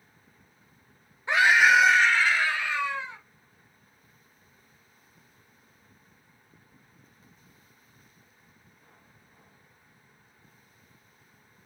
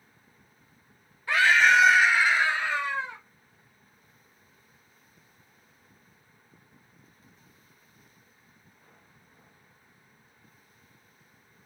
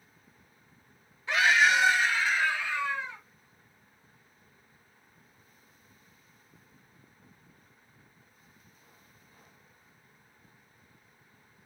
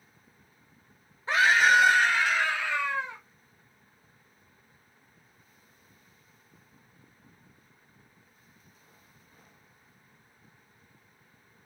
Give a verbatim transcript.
(no speech)